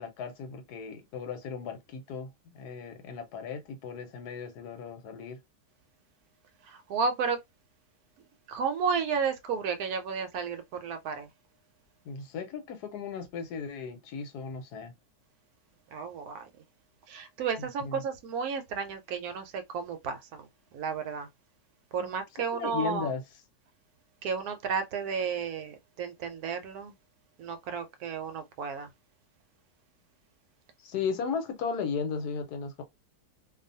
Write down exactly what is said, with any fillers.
la cárcel porque logró hacer un barquito eh, en la pared y por ese medio se logró salir. Wow, pero ¿cómo ella descubrió que ella podía salir por la pared? No sé, creo que fue como una especie de hechizo, no sé. Oh, wow. Tú, esas son sí. cosas muy extrañas que yo no sé cómo pasan, la verdad. Por más que son uno leyendas. que uno trate de, de entenderlo, no creo que uno pueda. Sí, son más que todo leyendas, fíjate, no es como,